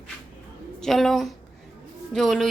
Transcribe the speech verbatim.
ચલો જો ઓલું